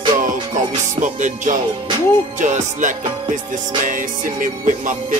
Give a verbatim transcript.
bro, cause we smoking Joe. Woo. Just like a businessman, see me with my business.